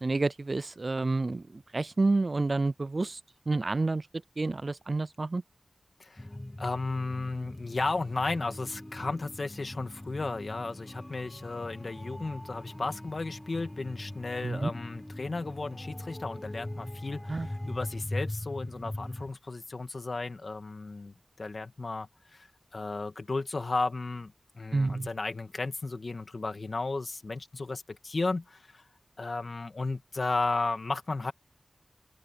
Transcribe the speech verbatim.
'Ne negative ist, ähm, brechen und dann bewusst 'nen anderen Schritt gehen, alles anders machen? Ähm, ja und nein. Also, es kam tatsächlich schon früher, ja. Also, ich habe mich, äh in der Jugend da habe ich Basketball gespielt, bin schnell, Mhm. ähm, Trainer geworden, Schiedsrichter und da lernt man viel Ah. über sich selbst so in so 'ner Verantwortungsposition zu sein. Ähm, da lernt man, äh, Geduld zu haben, hm, an Mhm. seine eigenen Grenzen zu gehen und drüber hinaus Menschen zu respektieren. Ähm, und da macht man halt